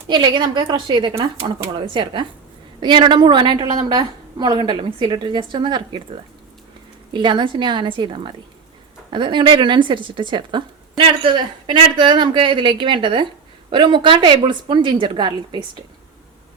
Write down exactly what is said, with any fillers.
ഇതിലേക്ക് നമുക്ക് ക്രഷ് ചെയ്തേക്കണ ഉണക്കമുളക് ചേർക്കാം. ഞാനിവിടെ മുഴുവനായിട്ടുള്ള നമ്മുടെ മുളകുണ്ടല്ലോ മിക്സിയിലിട്ട് ജസ്റ്റ് ഒന്ന് കറക്കിയെടുത്തത്. ഇല്ലയെന്ന് വെച്ചിട്ടുണ്ടെങ്കിൽ അങ്ങനെ ചെയ്താൽ മതി. അത് നിങ്ങളുടെ എരിവിനനുസരിച്ചിട്ട് ചേർത്താം. പിന്നെ അടുത്തത് പിന്നെ അടുത്തത് നമുക്ക് ഇതിലേക്ക് വേണ്ടത് ഒരു മുക്കാൽ table spoon ginger garlic paste.